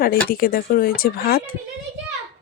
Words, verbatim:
আর এইদিকে দেখো রয়েছে ভাত।